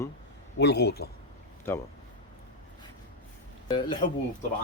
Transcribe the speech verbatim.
والغوطة. تمام. الحبوب طبعا